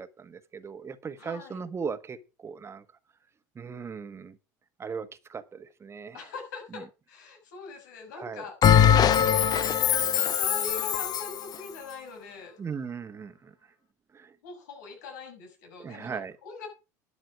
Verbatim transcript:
だったんですけど、やっぱり最初のはい。方は結構なんか、うーん、あれはきつかったですね。うん。そうですね、なんはい。か、笑いがあんまり得意じゃないのでうんうんうんうん。ほほぼ行かないんですけど、でも、はい。音楽